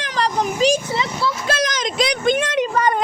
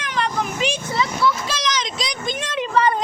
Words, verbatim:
பீச்ல கொக்கெல்லாம் இருக்கு, பின்னாடி பாருங்க.